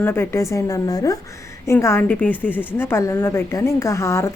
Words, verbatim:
పెట్టేసేయండి అన్నారు. ఇంకా ఆంటీ పీస్ తీసి ఇచ్చింది, పళ్ళెంలో పెట్టాను. ఇంకా హారతి